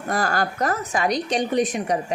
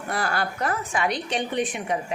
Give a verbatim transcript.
आपका सारी कैलकुलेशन करता है।